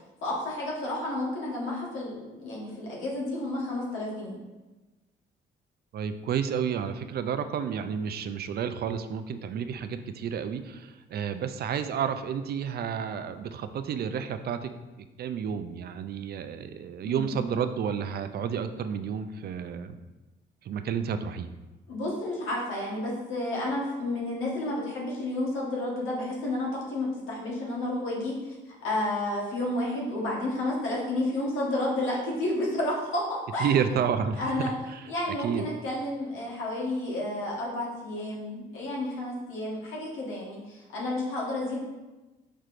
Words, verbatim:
فأقصى حاجة بصراحة أنا ممكن أجمّعها في ال يعني في الأجازة دي هم خمسة آلاف جنيه. طيب كويس أوي، على فكرة ده رقم يعني مش مش قليل خالص، ممكن تعملي بيه حاجات كتيرة أوي، آآ بس عايز أعرف أنتِ ه بتخططي للرحلة بتاعتِك كام يوم؟ يعني آه، يوم صد رد والّا هتقعدي أكتر من يوم في في المكان اللي أنتِ هتروحيه؟ بُص مش عارفة يعني، بس أنا ف من الناس اللي ما بتحبش اليوم صد رد ده، باحس إن أنا طاقتي ما بتستحملش إن أنا أروح وآجي آآ في يوم واحد، وبعدين خمسة آلاف جنيه في يوم صد رد لأ كتير بصراحة. كتير طبعًا، أنا يعني ممكن أكيد. أتكلم آآ حوالي آآ أربعة أيام، يعني خمسة أيام، حاجة كده يعني، أنا مش هاقدر أزيد